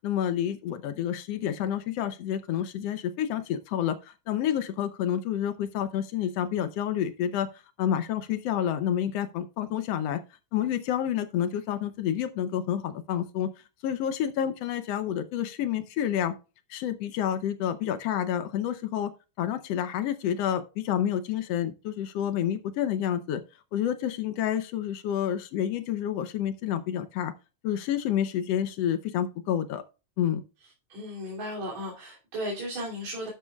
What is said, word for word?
那么离我的这个十一点上床睡觉时间可能时间是非常紧凑了。那么那个时候可能就是会造成心理上比较焦虑，觉得，呃，马上要睡觉了，那么应该放放松下来。那么越焦虑呢，可能就造成自己越不能够很好的放松。所以说现在目前来讲，我的这个睡眠质量是比较这个比较差的，很多时候早上起来还是觉得比较没有精神，就是说萎靡不振的样子。我觉得这是应该就是说是原因就是我睡眠质量比较差，就是深睡眠时间是非常不够的，嗯。嗯，明白了啊。对，就像您说的